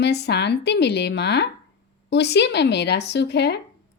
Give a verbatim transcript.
में शांति मिले माँ, उसी में मेरा सुख है।